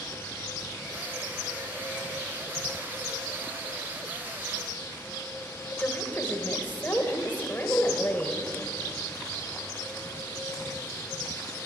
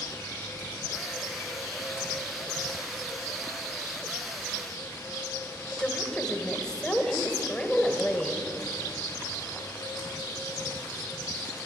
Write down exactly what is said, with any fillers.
Directors admit so indiscriminately.